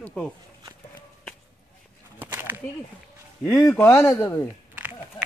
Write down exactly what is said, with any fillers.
ই কয় না যাবে